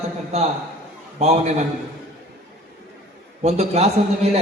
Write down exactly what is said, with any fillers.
ಭಾವನೆ ನಮಗೆ ಒಂದು ಕ್ಲಾಸ್ ಅಂದ ಮೇಲೆ